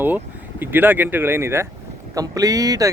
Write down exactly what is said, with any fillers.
ನಾವು ಈ ಗಿಡ ಗೆಂಟುಗಳೇನಿದೆ ಕಂಪ್ಲೀಟಾಗಿ